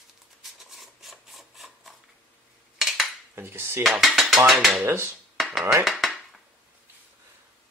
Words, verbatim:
And you can see how fine that is. Alright.